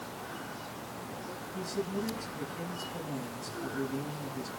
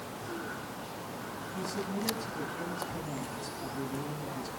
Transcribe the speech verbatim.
He submitted to the king's commands of revealing his